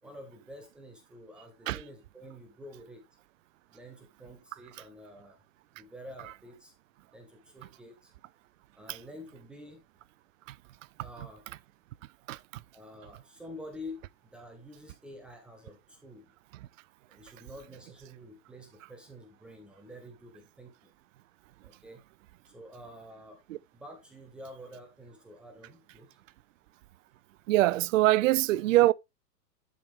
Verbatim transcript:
One of the best things is to, as the thing is going, you grow with it. Learn to prompt it and uh, be better at it. Learn to tweak it and learn to be uh, uh, somebody that uses A I as a tool. It should not necessarily replace the person's brain or let it do the thinking. Okay. So uh, Yeah. back to you. Do you have other things to add on, please? Yeah, so I guess you have